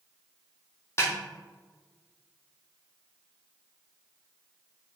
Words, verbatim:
(no speech)